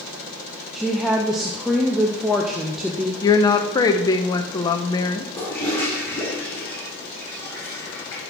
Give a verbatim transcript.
She had the supreme good fortune to be... You're not afraid of being left alone, Mary?